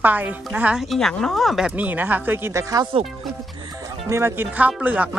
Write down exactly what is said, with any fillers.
ไปนะคะอีหยังเนาะแบบนี้นะคะเคยกินแต่ข้าวสุกนี่มากินข้าวเปลือก